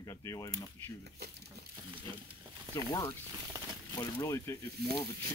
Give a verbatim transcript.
We got daylight enough to shoot it. Okay. In the bed. It still works, but it really t it's more of a